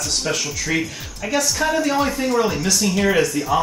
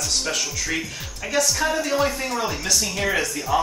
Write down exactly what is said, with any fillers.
It's a special treat. I guess kind of the only thing really missing here is the